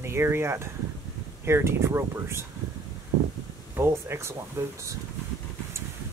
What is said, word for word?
The Ariat Heritage Ropers. Both excellent boots.